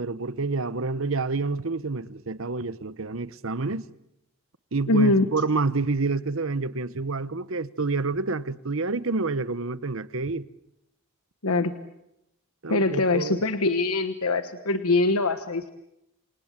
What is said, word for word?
pero porque ya, por ejemplo, ya digamos que mi semestre se acabó, ya solo quedan exámenes. Y pues, Ujú. por más difíciles que se ven, yo pienso igual, como que estudiar lo que tenga que estudiar y que me vaya como me tenga que ir. Claro. Pero te va a ir Tampoco, súper bien, te va a ir súper bien, lo vas a disfrutar.